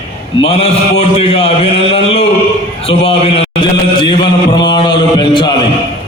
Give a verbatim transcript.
మనస్ఫూర్తిగా అభినందనలు, శుభాభినందనలు. జీవన ప్రమాణాలు పెంచాలి.